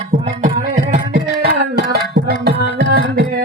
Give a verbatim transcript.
(no speech)